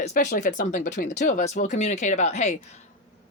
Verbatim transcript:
especially if it's something between the two of us, we'll communicate about, hey,